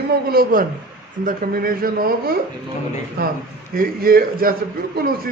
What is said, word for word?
haemoglobin in the combination of हाँ ये जैसे बिल्कुल उसी